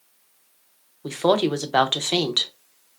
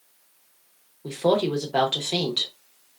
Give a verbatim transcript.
We thought he was about to faint.